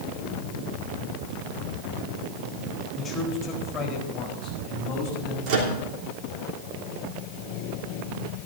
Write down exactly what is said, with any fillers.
The troops took fright at once, and most of them died.